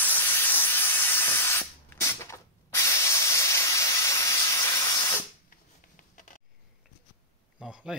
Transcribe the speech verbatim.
No,